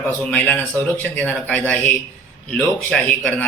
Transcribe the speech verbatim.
पासून महिलांना संरक्षण देणारा कायदा आहे, लोकशाही करणारा